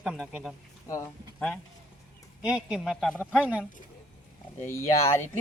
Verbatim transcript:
તમને કીધું હા એ કિંમત આપણે ફાઈનલ અરે યાર એટલી